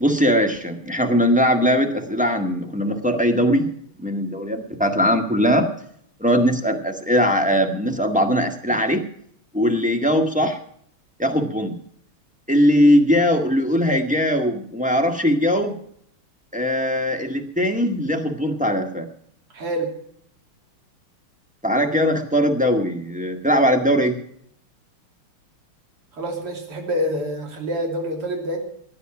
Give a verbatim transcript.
بص يا باشا، احنا كنا بنلعب لعبة أسئلة عن كنا بنختار أي دوري من الدوريات بتاعت العالم كلها. نقعد نسأل أسئلة ع- آه، نسأل بعضنا أسئلة عليه، واللي يجاوب صح ياخد بونت. اللي يجاوب اللي يقول هيجاوب وما يعرفش يجاوب، آه اللي التاني اللي ياخد بونت على قفاه. حلو. تعالى كده نختار الدوري. آه، تلعب على الدوري ايه؟ خلاص ماشي، تحب آه، نخليها الدوري الايطالي بداية.